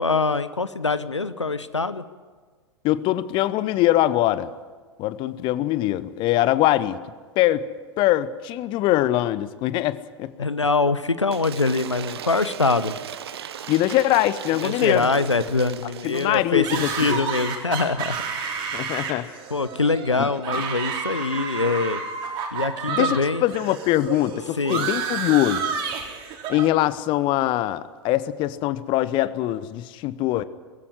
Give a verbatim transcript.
Ah, em qual cidade mesmo? Qual é o estado? Eu estou no Triângulo Mineiro agora. Agora estou no Triângulo Mineiro. É Araguari, per, pertinho de Uberlândia. Você conhece? Não, fica onde ali? Mas qual é o estado? Minas Gerais, Triângulo Mineiro. Minas Gerais, é, Triângulo Mineiro. Nariz, fez sentido mesmo. Pô, que legal, mas é isso aí. É... E aqui Deixa também... eu te fazer uma pergunta, que eu fiquei bem curioso em relação a, a essa questão de projetos de extintor.